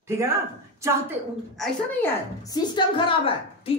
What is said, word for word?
ठीक है ना, चाहते ऐसा नहीं है, सिस्टम खराब है।